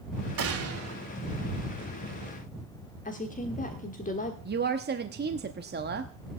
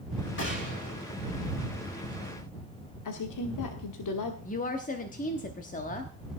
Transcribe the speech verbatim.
As he came back into the library. You are seventeen, said Priscilla.